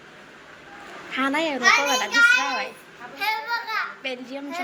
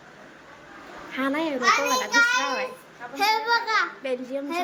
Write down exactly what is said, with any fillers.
हा नाही रोपवाला दुसरा आहे बेल्जियम